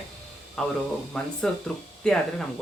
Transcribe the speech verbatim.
ಅವರು ಮನಸ್ಸು ತೃಪ್ತಿ ಆದರೆ ನಮ್ಗೆ